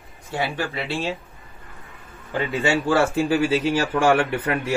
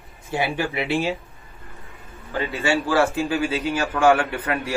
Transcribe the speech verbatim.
इसके हैंड पे प्लेटिंग है और ये डिजाइन पूरा आस्तीन पे भी देखेंगे आप थोड़ा अलग डिफरेंट दिया